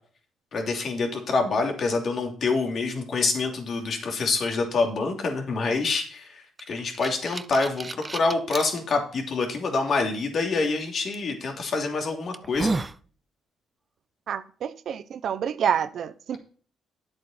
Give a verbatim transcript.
para defender o teu trabalho, apesar de eu não ter o mesmo conhecimento do- dos professores da tua banca, né? Mas acho que a gente pode tentar. Eu vou procurar o próximo capítulo aqui, vou dar uma lida e aí a gente tenta fazer mais alguma coisa. Ah, perfeito. Então, obrigada. Se